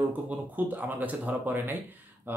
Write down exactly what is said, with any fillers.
ওরকম কোনো খুঁত আমার কাছে ধরা পড়ে নাই।